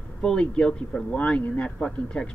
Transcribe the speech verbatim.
fully guilty for lying in that fucking text